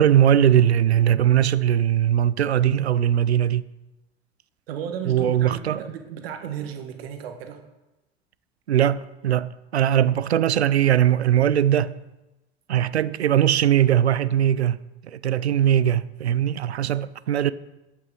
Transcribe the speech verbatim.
المولد اللي اللي هيبقى مناسب للمنطقة دي أو للمدينة دي. طب هو ده مش دور و- بتاع بتاع, واختار. بتاع انرجي وميكانيكا وكده؟ لا لا، أنا أنا بختار مثلا إيه يعني م- المولد ده هيحتاج يبقى نص ميجا، واحد ميجا، تلاتين ميجا، فاهمني، على حسب أحمال.